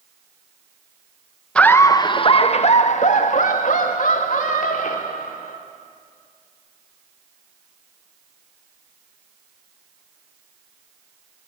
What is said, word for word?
(no speech)